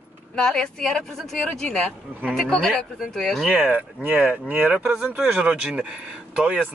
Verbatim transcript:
No ale jest, ja reprezentuję rodzinę. A ty kogo nie, reprezentujesz? Nie, nie, nie reprezentujesz rodziny. To jest